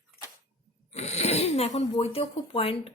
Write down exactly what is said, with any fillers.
এখন বইতেও খুব পয়েন্ট